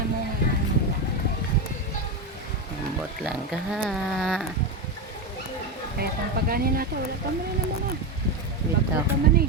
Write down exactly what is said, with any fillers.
Ambot lang ka. Kaya kung pagani nato, wala ka man na mga. Bitaw. Ka man eh.